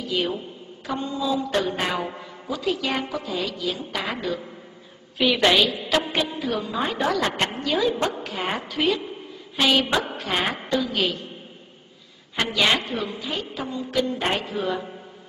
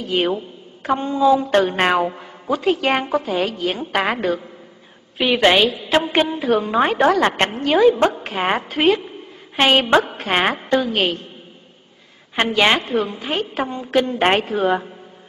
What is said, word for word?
diệu, không ngôn từ nào của thế gian có thể diễn tả được. Vì vậy, trong kinh thường nói đó là cảnh giới bất khả thuyết hay bất khả tư nghị. Hành giả thường thấy trong kinh Đại Thừa,